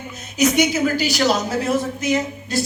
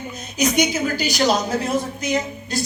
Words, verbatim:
इसकी एक्टिविटी शिलांग में भी हो सकती है,